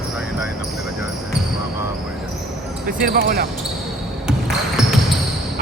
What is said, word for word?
Lain-lain up nila dyan, mga kaboy. Sino bang ulam?